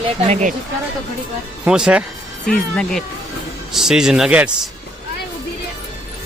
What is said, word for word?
નગેટ શું છે? Cheese નગેટ. Cheese નગેટ્સ.